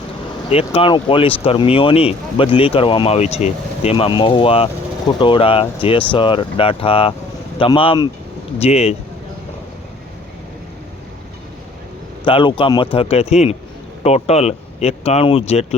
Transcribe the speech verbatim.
એકાણું પોલીસ કર્મીઓની બદલી કરવામાં આવી છે। તેમાં મહુવા, ખુટોડા, જેસર, ડાઠા તમામ જે તાલુકા મથકેથી ટોટલ એકાણું જેટલા